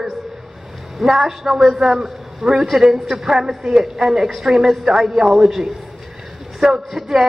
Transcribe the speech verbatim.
nationalism rooted in supremacy and extremist ideologies. So today,